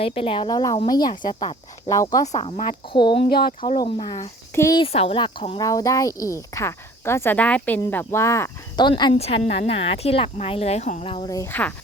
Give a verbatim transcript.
ไปแล้วแล้วเราไม่อยากจะตัดเราก็สามารถโค้งยอดเขาลงมาที่เสาหลักของเราได้อีกค่ะก็จะได้เป็นแบบว่าต้นอัญชันหนาๆที่หลักไม้เลื้อยของเราเลยค่ะ